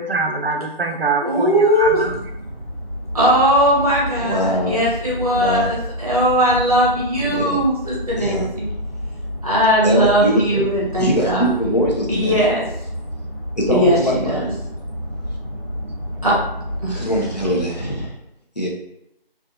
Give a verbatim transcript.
time, and I just thank God for you. I love you. Oh my God. Wow. Yes, it was. Oh, I love you, Sister Nancy. I that love you and thank you God. Voice, yes. It's yes, she does. Uh, I just wanted to tell her that. Yeah.